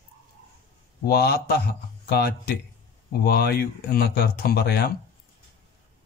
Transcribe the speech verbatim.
വാതഃ കാറ്റ്, വായു എന്നൊക്കെ അർത്ഥം പറയാം.